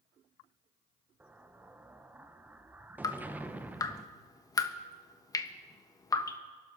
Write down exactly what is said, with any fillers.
(no speech)